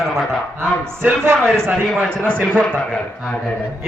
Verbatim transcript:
Cellphone virus அதிகமாச்சுன்னா cellphone தாங்காது.